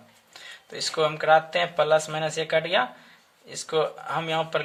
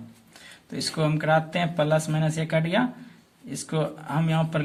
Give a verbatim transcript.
तो इसको हम कराते हैं, प्लस माइनस ये कट गया, इसको हम यहाँ पर